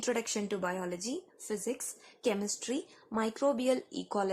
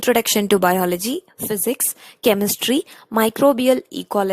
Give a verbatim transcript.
Introduction to Biology, Physics, Chemistry, Microbial Ecology.